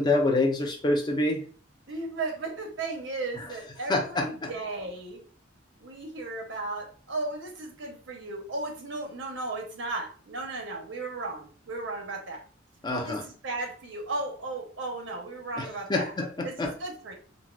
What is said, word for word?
that what eggs are supposed to be? But but the thing is that every day we hear about, "Oh, this is good for you. Oh, it's no no, no, it's not. No, no, no, we were wrong. We were wrong about that. Oh, Uh-huh. this is bad for you. Oh, oh, oh, no, we were wrong about that. This is good for you."